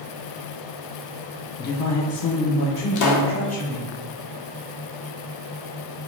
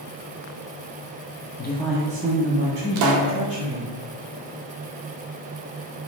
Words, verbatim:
And if I had someone in my treasury, treasury,